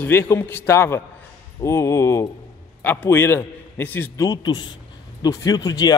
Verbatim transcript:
ver como que estava o, a poeira nesses dutos do filtro de ar.